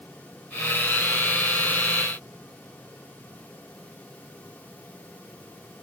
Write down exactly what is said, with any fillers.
(no speech)